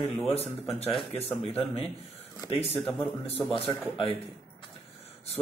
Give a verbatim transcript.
Lower Sindh panchayat के सम्मेलन में तेईस सितंबर उन्नीस सौ बासठ को आए थे।